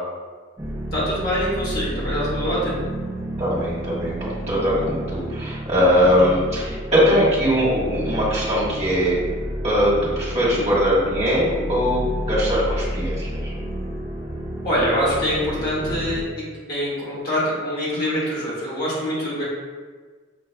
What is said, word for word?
Ciao, tudo bem consigo? Também está tudo ótimo? Está bem, está bem, pronto, tratar como tu. Ahm, eu tenho aqui um- uma questão que é, ah, tu preferes guardar dinheiro ou gastar com experiências? Olha, eu acho que é importante e encontrar tipo um equilíbrio entre os dois. Eu gosto muito